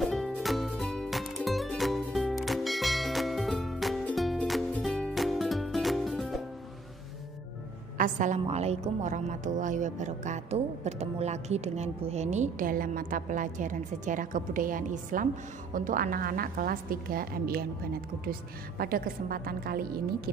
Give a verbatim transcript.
Assalamualaikum warahmatullahi wabarakatuh. Bertemu lagi dengan Bu Heni dalam mata pelajaran sejarah kebudayaan Islam untuk anak-anak kelas tiga M I N Banat Kudus. Pada kesempatan kali ini kita